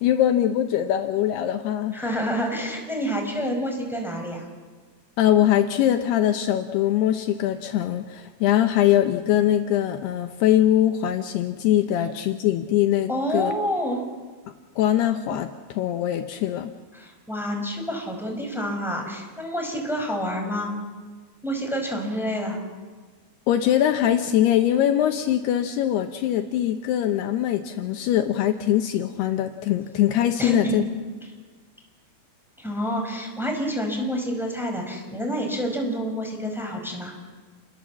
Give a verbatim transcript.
如果你不觉得无聊的话，那你还去了墨西哥哪里啊？呃，我还去了它的首都墨西哥城，然后还有一个那个呃《飞屋环形记》的取景地那个哦，瓜纳华托，我也去了。哇，你去过好多地方啊。那墨西哥好玩吗？墨西哥城之类的。我觉得还行诶，因为墨西哥是我去的第一个南美城市，我还挺喜欢的，挺挺开心的。这哦，我还挺喜欢吃墨西哥菜的。你在那里吃的正宗的墨西哥菜好吃吗？